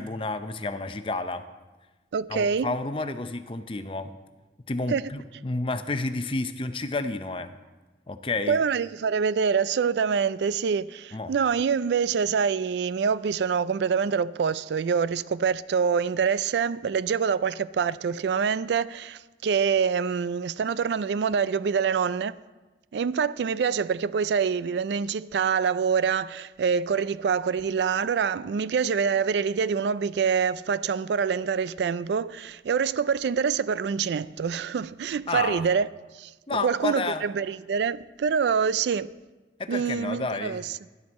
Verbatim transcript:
una, come si chiama, una cicala. Ok. Fa un, fa un rumore così continuo, tipo un- una specie di fischio, un cicalino, eh. Poi me Ok? lo devi fare vedere, assolutamente, sì. No, Mo. io invece, sai, i miei hobby sono completamente l'opposto. Io ho riscoperto interesse, leggevo da qualche parte ultimamente che mm, stanno tornando di moda gli hobby delle nonne. E infatti mi piace perché poi, sai, vivendo in città, lavora, eh, corri di qua, corri di là. Allora mi piace ve- avere l'idea di un hobby che faccia un po' rallentare il tempo e ho riscoperto interesse per l'uncinetto. Fa Ah, ridere, no, qualcuno potrebbe guarda, ridere, però sì, e perché mi, no, mi dai. interessa.